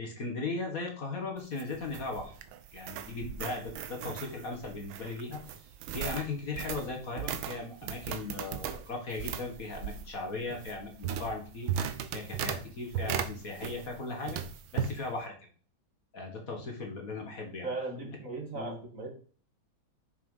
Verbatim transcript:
اسكندريه زي القاهره بس ميزتها ان فيها بحر، يعني دي ده ده التوصيف الامثل بالنسبه لي ليها. فيها اماكن كتير حلوه زي القاهره، فيها اماكن راقيه جدا، فيها اماكن شعبيه، فيها اماكن مطاعم كتير، فيها كافيهات كتير، فيها اماكن سياحيه، فيها كل حاجه بس فيها بحر كده. ده التوصيف اللي انا بحبه يعني. فعلا دي بتميزها بتميزها